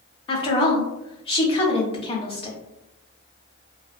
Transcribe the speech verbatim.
After all, she coveted the candlestick.